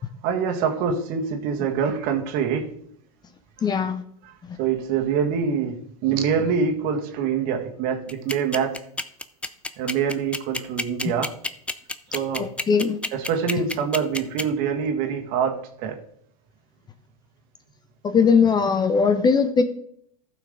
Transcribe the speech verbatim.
Ah, yes, of course, since it is a Gulf country, Yeah. so it's uh, really merely equals to India. It match, it may match uh, merely equal to India. So, Okay. especially in summer, we feel really very hot there. Okay, then uh, what do you think?